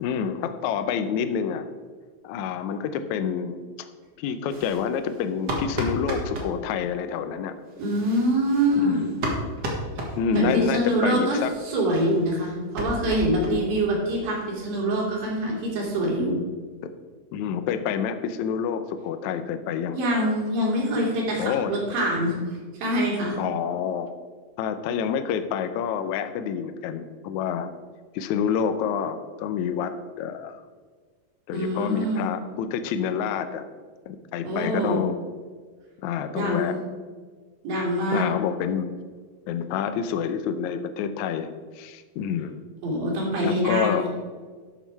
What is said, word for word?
อืมถ้าต่อไปอีกนิดนึงอ่ะอ่ามันก็จะเป็นพี่เข้าใจว่าน่าจะเป็นพิษณุโลกสุโขทัยอะไรแถวนั้นอ่ะอืมอืมน่าน่าจะไปอีกสักสวยอยู่นะคะเพราะว่าเคยเห็นแบบรีวิวแบบที่พักพิษณุโลกก็ค่อนข้างที่จะสวยอยู่อืมเคยไปไหมพิษณุโลกสุโขทัยเคยไปยังยังยังไม่เคยเคยแต่ขับรถผ่านใช่ค่ะอ๋อถ้าถ้ายังไม่เคยไปก็แวะก็ดีเหมือนกันเพราะว่าพิษณุโลกก็ก็มีวัดโดยเฉพาะมีพระพุทธชินราชอ่ะใครไปก็ต้องอ่าต้องแวะดังมากเขาบอกเป็นเป็นพระที่สวยที่สุดในประเทศไทยอืมโอ้ต้องไปให้ได้